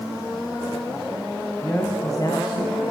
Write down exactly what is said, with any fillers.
Yes, exactly.